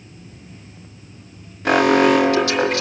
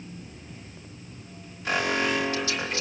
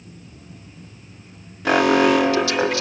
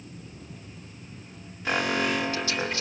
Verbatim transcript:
Enemy detected.